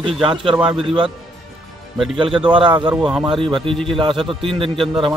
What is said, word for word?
की जांच करवाएं विधिवत मेडिकल के द्वारा। अगर वो हमारी भतीजी की लाश है तो तीन दिन के अंदर हमारे